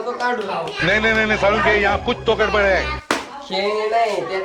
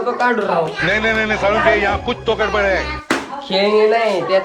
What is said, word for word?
तो काढू राव. नाही नाही नाही, सांगून यहाँ कुछ तो गडबड है. शेंग नाही